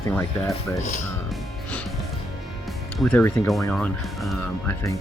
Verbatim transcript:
anything like that, but um, with everything going on, um, I think